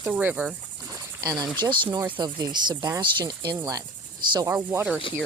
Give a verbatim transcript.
the river, and I'm just north of the Sebastian Inlet. So our water here